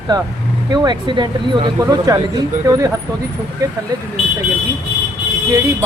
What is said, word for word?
ਤਾਂ ਕਿ ਉਹ ਐਕਸੀਡੈਂਟਲੀ ਉਹਦੇ ਕੋਲੋਂ ਚੱਲ ਗਈ ਤੇ ਉਹਦੇ ਹੱਥੋਂ ਦੀ ਛੁੱਟ ਕੇ ਥੱਲੇ ਜ਼ਮੀਨ ਤੇ ਗਿਰ ਗਈ ਜਿਹੜੀ